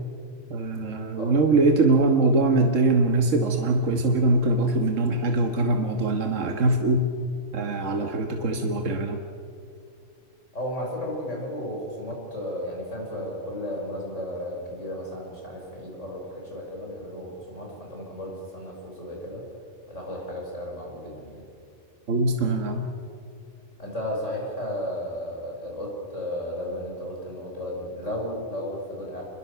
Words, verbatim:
آه، ولو لقيت ان هو الموضوع ماديا مناسب، اسعاره كويسه وكده، ممكن ابقى اطلب منهم حاجه واجرب موضوع اللي انا اكافئه آه، على الحاجات الكويسه اللي هو بيعملها. او على فكره ممكن بيعملوا خصومات، آه، يعني فاهم، في كل مناسبه كبيره مثلا، مش عارف عيد قرب حاجات شبه كده بيعملوا خصومات، فانت ممكن برضه تستنى في فرصه زي كده هتاخد الحاجه بسعر معقول جدا يعني. خلاص تمام يا عم. انت صحيح، آه، القط آه، ده اللي انت قلت انه اتولد، لو لو فرضا يعني